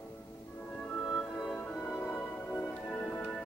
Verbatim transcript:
(no speech)